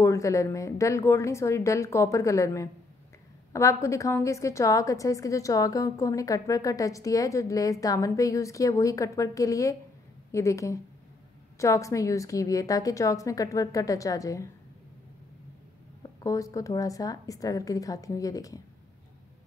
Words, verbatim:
Gold colour में, डल gold नहीं sorry डल copper colour में। अब आपको दिखाऊंगी इसके चौक। अच्छा, इसके जो चौक है उनको हमने कटवर्क का टच दिया है, जो लेस दामन पे यूज़ किया है वही कटवर्क के लिए ये देखें चौक्स में यूज़ की हुई है, ताकि चौक्स में कटवर्क का टच आ जाए। आपको इसको थोड़ा सा इस तरह करके दिखाती हूँ, ये देखें